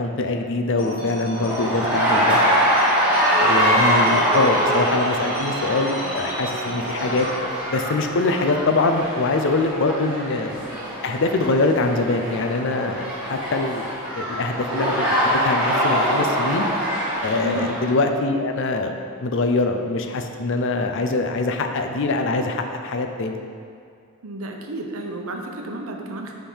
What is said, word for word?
منطقة جديدة وفعلًا برضه قدرت جدًا. يعني آه، بصراحة لمّا سألتني السؤال حاسس إن في حاجات، بس مش كل الحاجات طبعًا، وعايز أقول لِك برضه إن أهدافي اتغيّرت عن زمان، يعني أنا حتى ال الأهداف اللي أنا كنت حاططها لنفسي من خمس سنين آآ، دلوقتي أنا متغيّرة، مش حاسس إن أنا عايز عايز أحقق دي، لأ أنا عايز أحقق حاجات تاني. ده أكيد أيوه، وعلى فكرة كمان بعد كمان